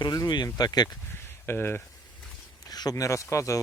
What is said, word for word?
контролюємо, так як, е, щоб не розказували.